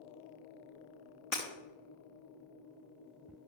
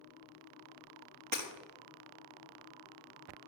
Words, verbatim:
(no speech)